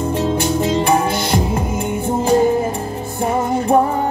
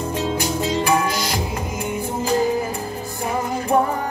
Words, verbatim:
She's with someone.